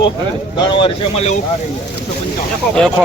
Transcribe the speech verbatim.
ત્રણ વર્ષે મળે